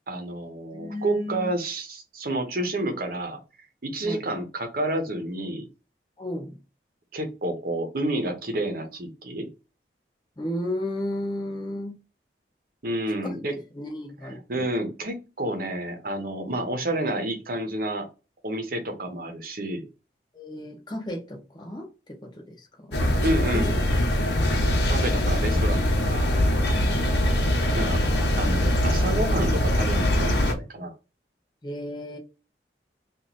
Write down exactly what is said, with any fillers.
あの、う福岡ーん。しその中心部からいちじかはい。んかからずに、うん。結構こう、海が綺麗な地域。うーん。うん、で、近いですね、意外と。うん、結構ね、あの、まあ、おしゃれないい感じなお店とかもあるし、えーカフェとかってことですか？うんうん、カフェとかレストランとか、まあ、あの、朝ごはんとか食べに行くところかな。えー